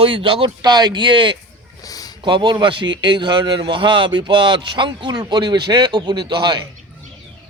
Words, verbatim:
ওই জগৎটায় গিয়ে কবরবাসী এই ধরনের মহা বিপদ সংকুল পরিবেশে উপনীত হয়।